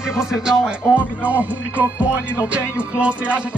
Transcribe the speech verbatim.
Se você não é homem, não arrume microfone, não tem o flow, cê acha que